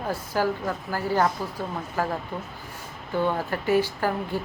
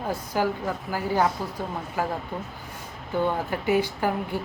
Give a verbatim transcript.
अस्सल रत्नागिरी हापूस जो म्हटला जातो तो आता टेस्ट तर घेत